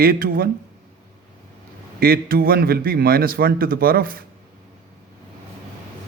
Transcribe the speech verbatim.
a twenty-one, a twenty-one will be minus one to the power of